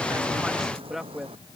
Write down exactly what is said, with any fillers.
Pra coisa.